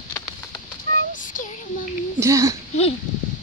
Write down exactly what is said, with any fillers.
I'm scared of mummies. Yeah.